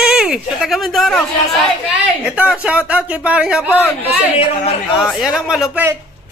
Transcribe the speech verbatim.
Sa taga Mindoro. Ito, shout out kay paring Hapon. Kasi mayroong Marcos. Yan ang malupit.